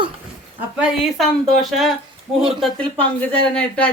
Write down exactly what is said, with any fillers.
അപ്പൊ ഈ സന്തോഷ മുഹൂർത്തത്തിൽ പങ്കുചേരാനായിട്ട്